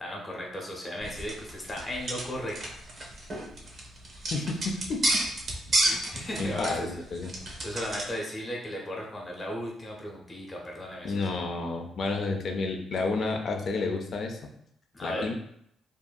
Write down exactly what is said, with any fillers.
Ah, no, correcto, socio. Me decide que usted está en lo correcto. Entonces solamente decirle que le puedo responder la última preguntita, perdóneme. No, bueno, es que la una, ¿a usted que le gusta eso? A ver.